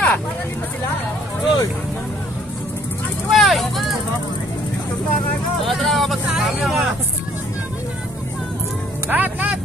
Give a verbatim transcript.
Lima sila. Uy! Uy! Tara, tara, magsasama. Lahat, lahat!